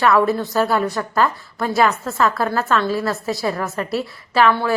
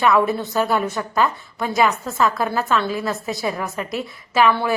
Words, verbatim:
आवडीनुसार घालू शकता, पण जास्त साखर ना चांगली नसते शरीरासाठी, त्यामुळे